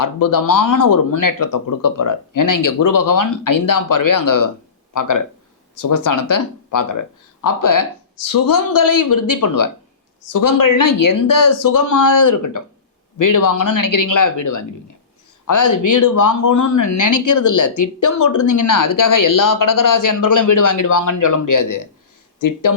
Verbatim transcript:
அற்புதமான ஒரு முன்னேற்றத்தை கொடுக்க போகிறார். ஏன்னா இங்கே குரு பகவான் ஐந்தாம் பார்வையை அங்கே பார்க்குறார், சுகஸ்தானத்தை பார்க்குறார். அப்போ சுகங்களை விருத்தி பண்ணுவார். சுகங்கள்னால் எந்த சுகமாக இருக்கட்டும், வீடு வாங்கணும்னு நினைக்கிறீங்களா, வீடு வாங்கிடுவீங்க. அதாவது வீடு வாங்கணும்னு நினைக்கிறது இல்லை, திட்டம் போட்டிருந்தீங்கன்னா அதுக்காக எல்லா கடகராசி அன்பர்களும் வீடு வாங்கிடுவாங்கன்னு சொல்ல முடியாது. திட்டம்